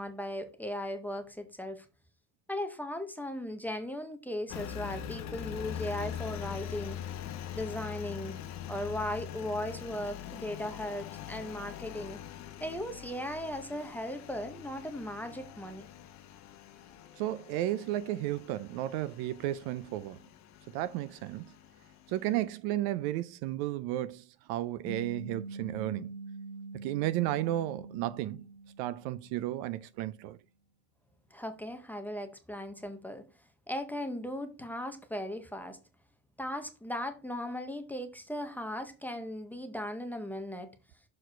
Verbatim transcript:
not by A I works itself. And I found some genuine cases where people use A I for writing, designing, or voi- voice work, data helps, and marketing. They use A I as a helper, not a magic money. So A I is like a helper, not a replacement for work. So that makes sense. So can I explain in very simple words how A I helps in earning? Like imagine I know nothing, start from zero and explain slowly. Okay, I will explain simple. I can do task very fast. Task that normally takes the hours can be done in a minute.